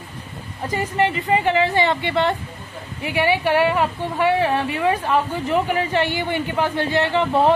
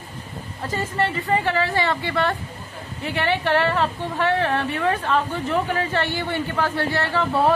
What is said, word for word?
अच्छा, इसमें different colours हैं आपके पास। ये कह रहे हैं कलर आपको हर व्यूअर्स आपको जो कलर चाहिए वो इनके पास मिल जाएगा। बहुत